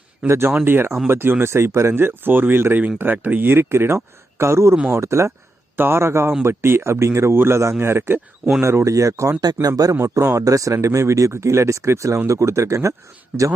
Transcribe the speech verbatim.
இந்த John dear ஐம்பத்தி ஒன்று சைப்பரஞ்சு ஃபோர் வீல் டிரைவிங் டிராக்டர் இருக்கிற இடம் கரூர் மாவட்டத்தில் தாரகாம்பட்டி அப்படிங்கிற ஊரில் தாங்க இருக்குது. ஓனருடைய கான்டாக்ட் நம்பர் மற்றும் அட்ரஸ் ரெண்டுமே வீடியோக்கு கீழே டிஸ்கிரிப்ஷனில் வந்து கொடுத்துருக்கேங்க. ஜான்